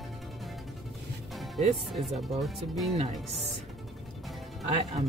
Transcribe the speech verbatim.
This is about to be nice. I am